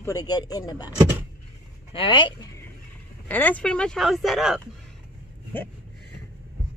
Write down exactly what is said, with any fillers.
to get in the back. All right, and that's pretty much how it's set up.